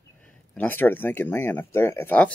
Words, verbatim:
And I started thinking, man, if, if I've